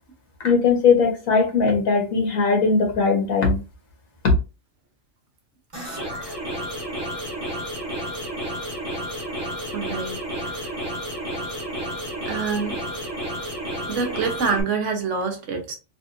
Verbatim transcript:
You can say the excitement that we had in the prime time. Right. And the cliffhanger has lost its